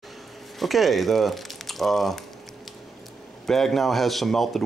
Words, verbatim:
Okay, the uh, bag now has some melted